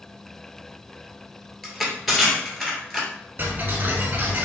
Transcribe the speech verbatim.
(no speech)